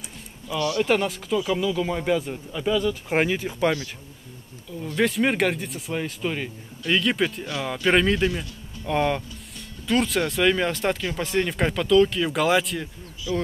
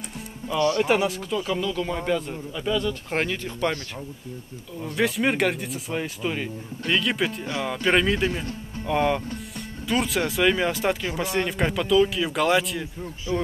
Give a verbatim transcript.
Это нас кто ко многому обязывает. Обязывает хранить их память. Весь мир гордится своей историей. Египет пирамидами, Турция своими остатками поселений в Каппадокии, в Галатии.